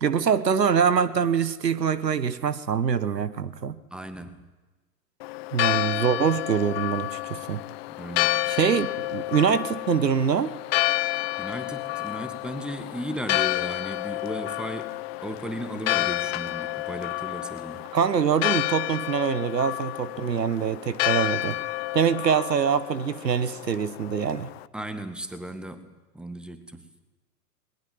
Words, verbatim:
Ya bu saatten sonra Real Madrid'den biri City'yi kolay kolay geçmez sanmıyorum ya kanka. Aynen. Yani zor görüyorum ben açıkçası. Öyle. Şey, United ne durumda? United, United bence iyi ilerliyor yani. Bir UEFA Avrupa Ligi'ni alırlar diye düşünüyorum. Kupayla bitirirler sezonu. Kanka gördün mü? Tottenham final oynadı. Galatasaray Tottenham'ı yendi. Tekrar oynadı. Demek ki Galatasaray Avrupa Ligi finalist seviyesinde yani. Aynen işte ben de onu diyecektim.